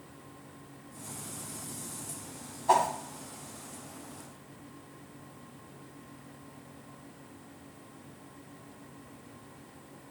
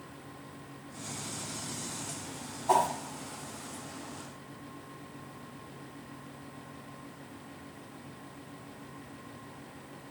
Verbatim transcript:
(no speech)